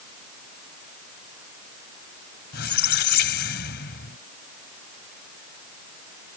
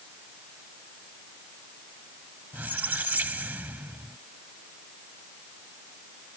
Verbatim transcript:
(no speech)